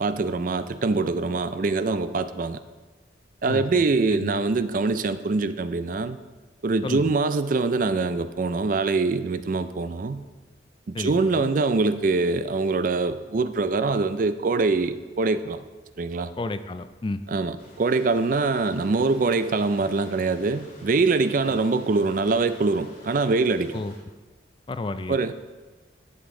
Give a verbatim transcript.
பார்த்துக்கிறோமா, திட்டம் போட்டுக்கிறோமா அப்படிங்கிறத அவங்க பார்த்துப்பாங்க. அத எப்படி ஓஹோ! நான் வந்து கவனிச்சேன், புரிஞ்சுக்கிட்டேன் அப்படின்னா, ஒரு ஜூன் சொல்லுங்க. மாசத்துல வந்து நாங்க அங்க போனோம். வேலை நிமித்தமா போனோம். சரிங்க. ஜூன்ல வந்து அவங்களுக்கு அவங்களோட ஊர் பிரகாரம் அது வந்து கோடை கோடைக்காலம் சரிங்களா? கோடைக்காலம். ம். ஆமா. கோடைக்காலம்னா நம்ம ஊர் கோடைக்காலம் மாரிலாம் கிடையாது. வெயில் அடிக்கும். ஆனா ரொம்ப குளிரும். நல்லாவே குளிரும். ஆனா வெயில் ஓ! அடிக்கும். பரவாயில்லையே! ஒரு